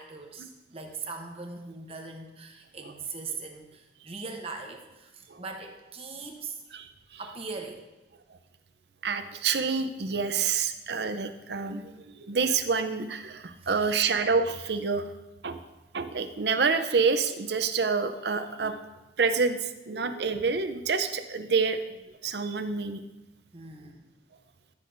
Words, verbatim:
towards like someone who doesn't exist in real life, but it keeps appearing. Actually, yes. Uh, like um, this one uh, shadow figure, like never a face, just a, a, a presence, not evil, just there, someone meaning.